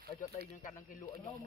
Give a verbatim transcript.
ở chỗ đây nhưng căn đăng cái lụa nhỏ